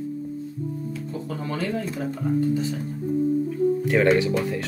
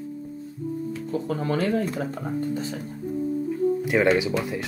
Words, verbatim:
Cojo una moneda y traes para adelante, te enseña. Sí, es verdad que se puede hacer eso.